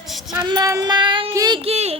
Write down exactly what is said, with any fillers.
কি কি